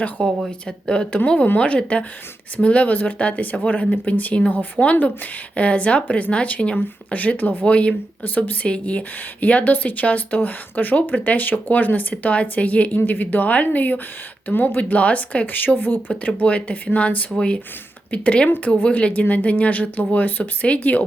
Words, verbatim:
враховуються. Тому ви можете сміливо звертатися в органи пенсійного фонду за призначенням житлової субсидії. Я досить часто кажу про те, що кожна ситуація є індивідуальною, тому, будь ласка, якщо ви потребуєте фінансової підтримки у вигляді надання житлової субсидії,